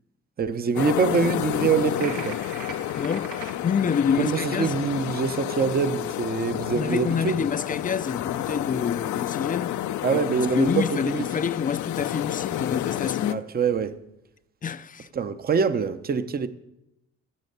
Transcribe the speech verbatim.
Et vous n'aviez pas prévu d'ouvrir les fenêtres, quoi. Non? Nous, on avait des masques à gaz. Vous vous êtes sorti indemne, vous on, avait, on avait des masques à gaz et des bouteilles d'oxygène. Ah ouais, mais parce que nous, il fallait, il fallait qu'on reste tout à fait lucide de notre prestation. Ah purée, ouais. Putain, incroyable. Quel, quel,